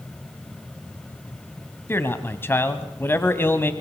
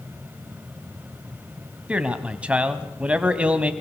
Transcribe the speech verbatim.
Fear not, my child, whatever ill may